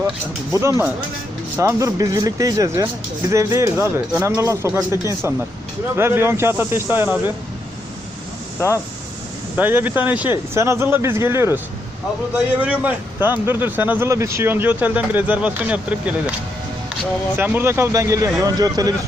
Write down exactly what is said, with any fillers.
Bu da mı? Tamam dur biz birlikte yiyeceğiz ya. Biz evde yeriz abi. Önemli olan sokaktaki insanlar. Ver bir on kağıt ateşli ayağın abi. Tamam. Dayıya bir tane şey. Sen hazırla biz geliyoruz. Abi bunu dayıya veriyorum ben. Tamam dur dur sen hazırla biz şu Yonca Otel'den bir rezervasyon yaptırıp gelelim. Tamam. Sen burada kal ben geliyorum. Yonca Otel'e bir